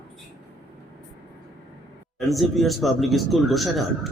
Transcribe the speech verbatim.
Saint Xavier's public school গোসাঘাট।